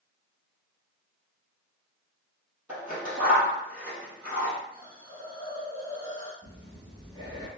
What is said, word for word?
(no speech)